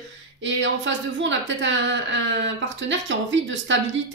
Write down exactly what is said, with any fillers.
Et en face de vous, on a peut-être un, un partenaire qui a envie de stabilité.